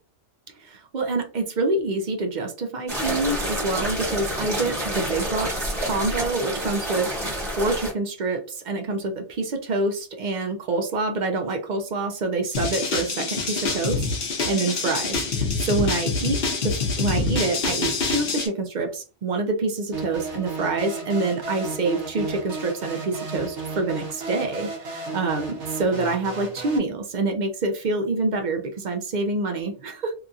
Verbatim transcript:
Well, and it's really easy to justify things as well because I get the big box combo, which comes with four chicken strips, and it comes with a piece of toast and coleslaw, but I don't like coleslaw, so they sub it for a second piece of toast and then fries. So when I eat the when I eat it, I eat two of the chicken strips, one of the pieces of toast, and the fries, and then I save two chicken strips and a piece of toast for the next day, um, so that I have, like, two meals, and it makes it feel even better because I'm saving money.